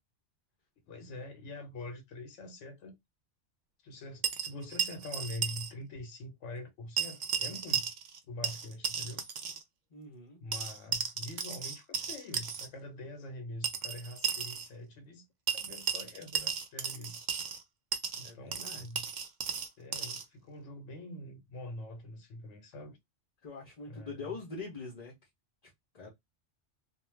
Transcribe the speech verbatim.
Pois é, e a bola de três se acerta. Se você, se você acertar uma média de trinta e cinco, quarenta por cento, é muito no basquete, entendeu? Uhum. Mas visualmente fica feio. A cada dez arremessos, o cara errar seis, sete, ele tá vendo só erro, né? De arremesso. Então, é, fica um jogo bem monótono, assim, também, sabe? O que eu acho muito é. doido é os dribles, né? Tipo, cara,